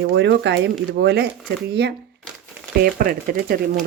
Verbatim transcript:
ഓരോ കായും ഇതുപോലെ ചെറിയ പേപ്പർ എടുത്തിട്ട് ചെറിയ